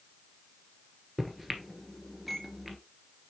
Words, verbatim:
(no speech)